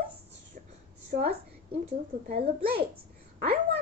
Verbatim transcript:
straws into propeller blades. I want